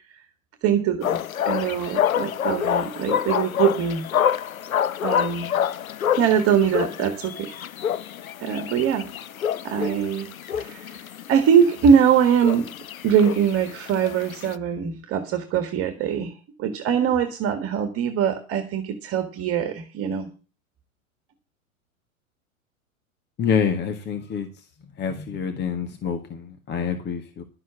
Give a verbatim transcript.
think to them, and like uh, like they will give me. Um, yeah, they tell me that that's okay. Uh, but yeah, I I think now I am drinking like five or seven cups of coffee a day, which I know it's not healthy, but I think it's healthier, you know. Yeah, yeah, I think it's healthier than smoking. I agree with you.